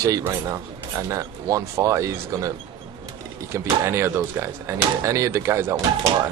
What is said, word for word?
shape right now, and at one forty he's gonna he can beat any of those guys, any any of the guys at one forty.